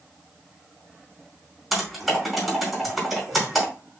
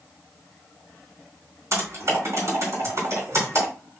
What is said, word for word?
(no speech)